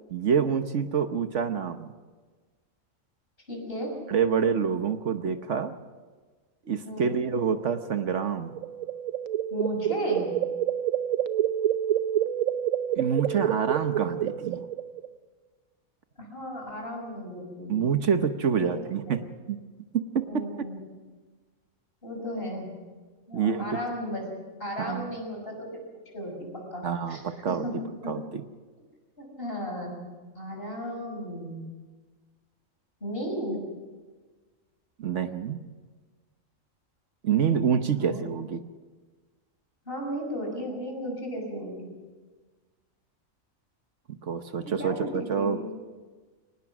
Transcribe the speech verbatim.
ये ऊंची तो ऊंचा नाम, ठीक है। बड़े बड़े लोगों को देखा, इसके हम्म, लिए होता संग्राम। मुझे। ये मूछें आराम कहाँ देती हैं? हाँ, आराम नहीं होगी। मूछें तो चुभ जाती हैं। हम्म, वो तो है। हाँ, ये कुछ। आराम बस। आराम हाँ नहीं होता तो फिर पूछे होती पक्का। हाँ, पक्का होती, पक्का होती। हाँ, आराम। नींद। नहीं, नींद ऊंची कैसे तो होगी? हाँ, वही तो, ये नींद ऊंची कैसे होगी? को सोचो, क्या सोचो, ऊंची सोचो। चीज होगी?